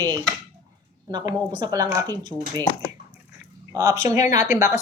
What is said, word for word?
Naku, maubos na pala ang aking tubig. Uh, option hair natin, baka